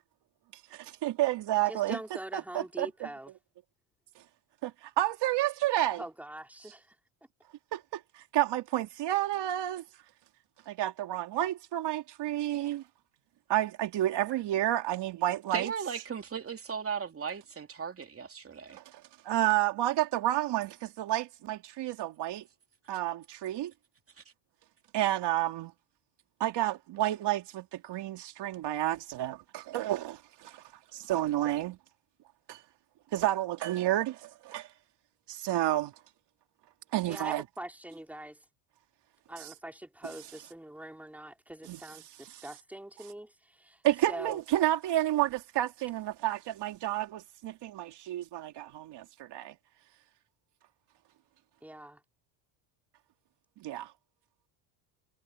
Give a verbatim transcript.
Exactly. Just don't go to Home Depot. I was there yesterday. Oh, gosh. Got my poinsettias. I got the wrong lights for my tree. I, I do it every year. I need white lights. They were like completely sold out of lights in Target yesterday. Uh, well, I got the wrong ones because the lights, my tree is a white um, tree. And um, I got white lights with the green string by accident. Ugh. So annoying. Because that'll look weird. So, anyway. Yeah, I have a question, you guys. I don't know if I should pose this in the room or not because it sounds disgusting to me. It so, cannot be any more disgusting than the fact that my dog was sniffing my shoes when I got home yesterday. Yeah. Yeah.